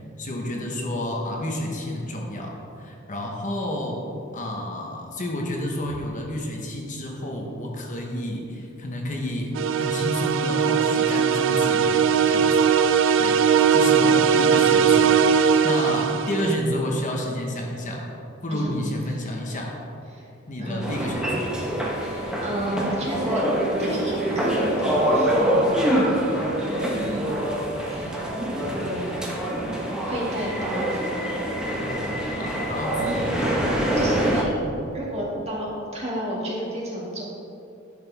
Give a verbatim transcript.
所以我觉得说啊，预水器很重要。然后啊，所以我觉得说有了预水器之后，我可以可能可以很轻松的后续干这个这是我的第一个选择。那第二个选择我需要时间想一下，不如你先分享一下你的第一个选择。嗯，我觉得第一个